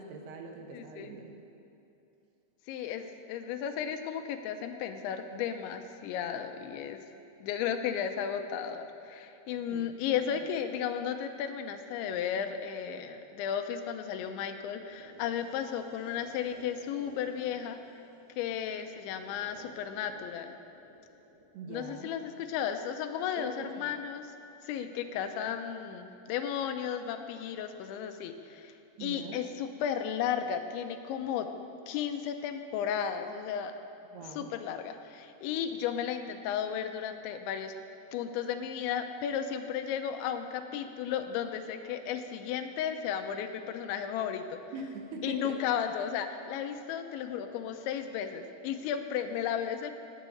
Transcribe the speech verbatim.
te sabe lo que te Sí, está viendo. sí. Sí, es, es de esas series como que te hacen pensar demasiado y es, yo creo que ya es agotador. Y, mm, y eso de que, digamos, no te terminaste de ver eh, The Office cuando salió Michael, a mí me pasó con una serie que es súper vieja que se llama Supernatural. No sé si Ya, las has escuchado, estos son como de dos creo que sí. hermanos, sí, que cazan demonios, vampiros, cosas así. Y Ya, es súper larga, tiene como quince temporadas, o sea, wow. súper larga. Y yo me la he intentado ver durante varios puntos de mi vida, pero siempre llego a un capítulo donde sé que el siguiente se va a morir mi personaje favorito. Y nunca avanzo, o sea, la he visto, te lo juro, como seis veces. Y siempre me la veo desde el